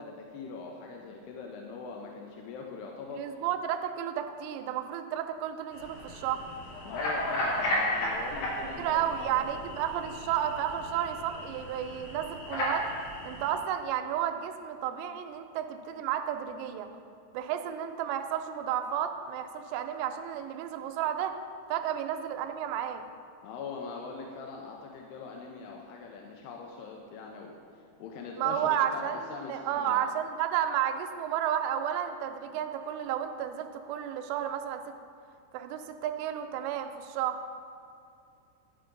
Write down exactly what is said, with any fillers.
كيلو او حاجه زي كده، لان هو ما كانش بياكل يعتبر الاسبوع تلاتة كيلو. ده كتير، ده المفروض التلاتة كيلو دول ينزلوا في الشهر. كتير قوي، يعني يجي في اخر الشهر في اخر الشهر ينزل كيلوات. انت اصلا يعني هو الجسم طبيعي ان انت تبتدي معاه تدريجيا بحيث ان انت ما يحصلش مضاعفات، ما يحصلش انيميا، عشان اللي بينزل بسرعه ده فجاه بينزل الانيميا معاه. هو ما بقول لك فعلا اعتقد جاله انيميا او حاجه لان شعره سقط يعني، وكانت ما هو عشان اه عشان بدا مع جسمه مره واحده. اولا تدريجيا انت كل لو انت نزلت كل شهر مثلا ست في حدود ستة كيلو تمام في الشهر،